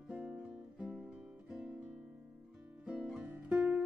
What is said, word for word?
(no speech)